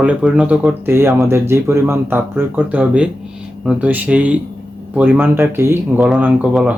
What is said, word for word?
তরলে পরিণত করতে আমাদের যে পরিমাণ তাপ প্রয়োগ করতে হবে মূলত সেই পরিমাণটাকেই গলনাঙ্ক বলা হয়।